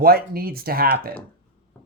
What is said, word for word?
What needs to happen?